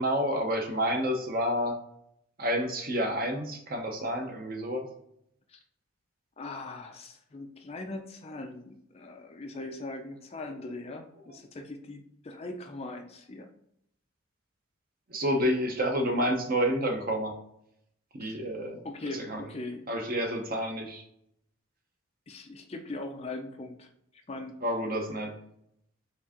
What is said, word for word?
genau, aber ich meine, es war eins vier eins, kann das sein? Irgendwie sowas? Ah, es ist ein kleiner Zahlen, äh, wie soll ich sagen, Zahlendreher. Das ist tatsächlich die drei Komma eins vier. So, die, ich dachte, du meinst nur hinterm Komma. Die, äh, Okay, deswegen habe ich, okay. hab ich die erste Zahl nicht. Ich, ich gebe dir auch einen halben Punkt. Ich meine, War gut, das ist nett.